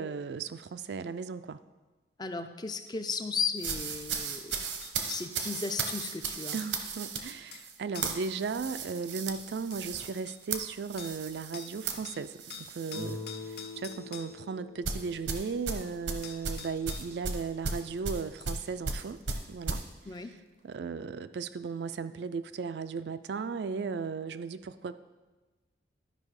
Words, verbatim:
euh, son français à la maison, quoi. Alors, qu'est-ce, quelles sont ces, ces petites astuces que tu as? Alors déjà, euh, le matin, moi je suis restée sur euh, la radio française. Donc, euh, tu vois, quand on prend notre petit déjeuner, euh, bah, il, il a le, la radio euh, française en fond, voilà. Oui. Euh, parce que bon, moi ça me plaît d'écouter la radio le matin et euh, je me dis pourquoi